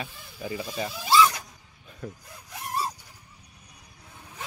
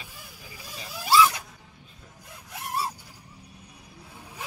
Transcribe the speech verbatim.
dari dekat ya.